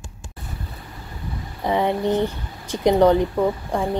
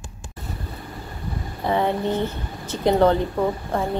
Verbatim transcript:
आणि chicken lollipop आणि